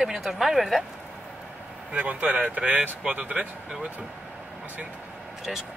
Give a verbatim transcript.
minutos más, ¿verdad? ¿De cuánto era? ¿De tres, cuatro, tres el vuestro? ¿tres?